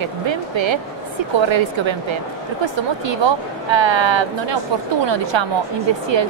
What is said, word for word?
Benpè si corre il rischio Benpè. Per questo motivo eh, non è opportuno, diciamo, investire